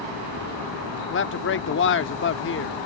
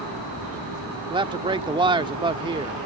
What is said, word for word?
We'll have to break the wires above here.